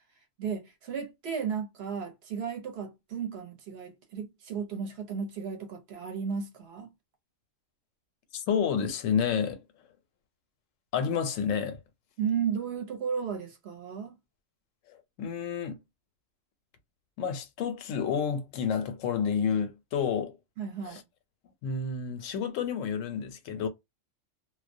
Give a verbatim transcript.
で、それってなんか違いとか文化の違いって、仕事の仕方の違いとかってありますか？そうですね。ありますね。うん、どういうところがですか？うーん。まあ、一つ大きなところで言うと、はいはい。うーん、仕事にもよるんですけど、